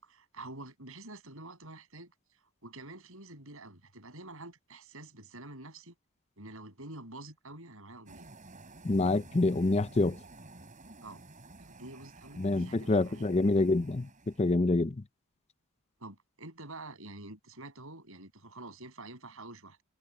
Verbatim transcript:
هو بحيث إن أنا أستخدمه وقت ما أنا أحتاج، وكمان في ميزة كبيرة أوي، هتبقى دايمًا عندك إحساس بالسلام النفسي، إن لو الدنيا باظت أوي أنا معايا أمنية. معاك أمنية احتياطي. آه، لو الدنيا باظت أوي تمام، في حاجة فكرة فكرة تحوشني. جميلة جدًا، فكرة جميلة جدًا. طب أنت بقى يعني أنت سمعت أهو، يعني أنت خ خلاص ينفع ينفع أحوّش واحدة.